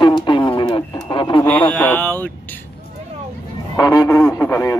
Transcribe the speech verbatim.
तीन तीन मिनट और फिर दोबारा आउट और इधर उसी पर